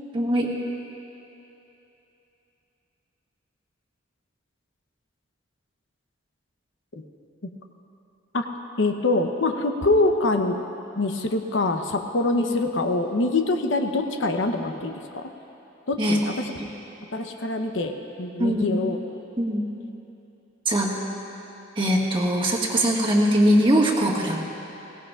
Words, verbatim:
Oi.あ、えっと、まあ、福岡にするか、札幌にするかを、右と左どっちか選んでもらっていいですか？どっち私、ね、私から見て、右を。うんうん、じゃあ、えっと、幸子さんから見て右を福岡だ。